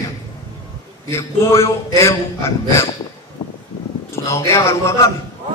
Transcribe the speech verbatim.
Gikuyu, Embu and Meru. Tunaongea lugha ngapi?